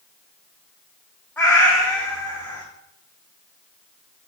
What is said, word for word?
(no speech)